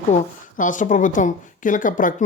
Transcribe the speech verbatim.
రాష్ట్ర ప్రభుత్వం కీలక ప్రకటన